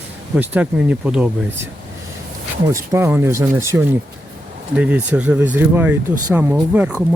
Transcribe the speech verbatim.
Ось так мені подобається. Ось пагони вже на сьогодні, дивіться, вже визрівають до самого верху.